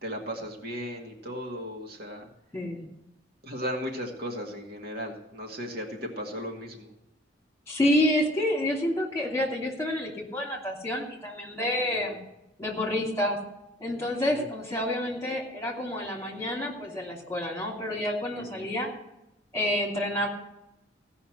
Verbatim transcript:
te la pasas bien y todo, o sea, pasan muchas cosas en general. No sé si a ti te pasó lo mismo. Sí, es que yo siento que, fíjate, yo estuve en el equipo de natación y también de, de porristas. Entonces, o sea, obviamente era como en la mañana, pues en la escuela, ¿no? Pero ya cuando Ujú. salía, eh, entrenaba.